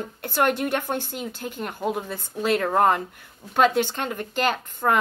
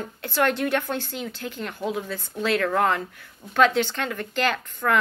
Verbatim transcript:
So I do definitely see you taking a hold of this later on, but there's kind of a gap from